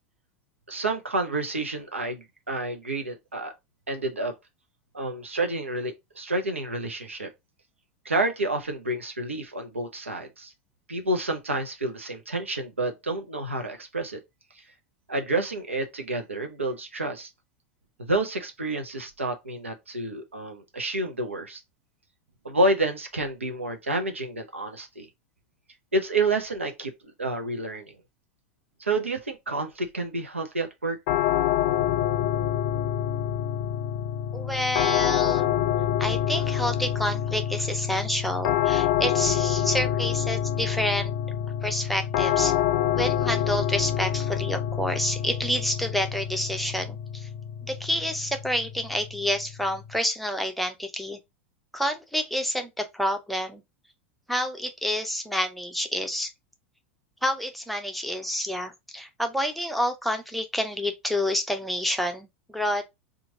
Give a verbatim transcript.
Some conversation I I graded uh, ended up um, strengthening rela- strengthening relationship. Clarity often brings relief on both sides. People sometimes feel the same tension but don't know how to express it. Addressing it together builds trust. Those experiences taught me not to um, assume the worst. Avoidance can be more damaging than honesty. It's a lesson I keep uh, relearning. So, do you think conflict can be healthy at work? Well, I think healthy conflict is essential. It surfaces different perspectives. When handled respectfully, of course, it leads to better decision. The key is separating ideas from personal identity. Conflict isn't the problem. How it is managed is. How it's managed is, yeah. Avoiding all conflict can lead to stagnation. Growth